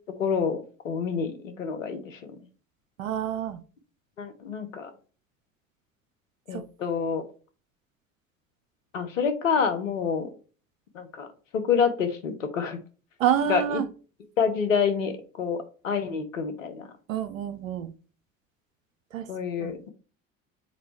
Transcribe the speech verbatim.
ところをこう見に行くのがいいですよね。あな、なんか、えっそと、あ、それか、もう、なんか、ソクラテスとかがい、あいた時代に、こう、会いに行くみたいな、うんうんうん。確そういかに。う